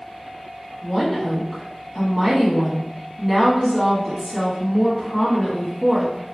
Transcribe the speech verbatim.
One oak, a mighty one, now resolved itself more prominently forth